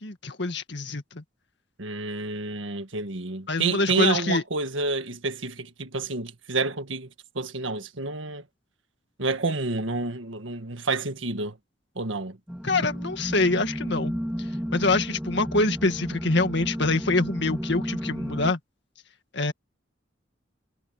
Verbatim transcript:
Que, que coisa esquisita. Hum, entendi. Mas tem uma das tem coisas alguma que... coisa específica que, tipo assim, que fizeram contigo que tu ficou assim, não, isso aqui não, não é comum, não, não faz sentido, ou não? Cara, não sei, acho que não. Mas eu acho que, tipo, uma coisa específica que realmente, mas aí foi erro meu, que eu tive que mudar, é...